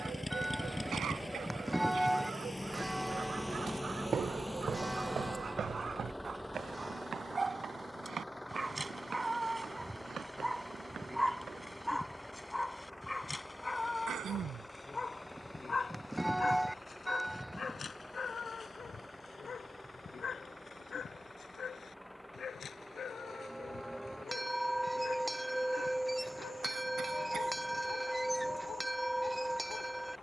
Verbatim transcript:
(no speech)